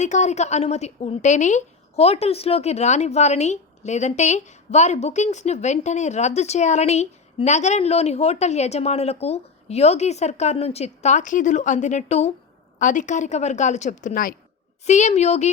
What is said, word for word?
అధికారిక అనుమతి ఉంటేనే హోటల్స్లోకి రానివ్వాలని, లేదంటే వారి బుకింగ్స్ను వెంటనే రద్దు చేయాలని నగరంలోని హోటల్ యజమానులకు యోగి సర్కార్ నుంచి తాకీదులు అందినట్టు అధికారిక వర్గాలు చెబుతున్నాయి. సీఎం యోగి